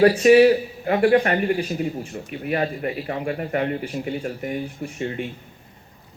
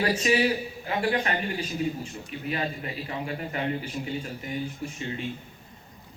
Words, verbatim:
बच्चे आप कभी फैमिली वेकेशन के लिए पूछ लो कि भैया आज एक काम करते हैं फैमिली वेकेशन के लिए चलते हैं कुछ शिरडी